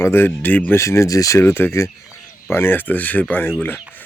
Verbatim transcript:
আমাদের ডিপ মেশিনের যে সেলু থেকে পানি আসতেছে সেই পানিগুলা।